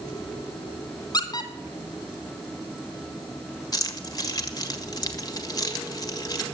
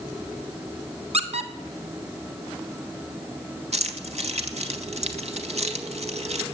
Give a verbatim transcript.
(no speech)